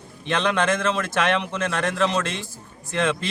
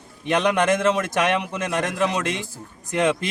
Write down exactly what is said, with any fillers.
ఇలా నరేంద్ర మోడీ ఛాయ్ అమ్ముకునే నరేంద్ర మోడీ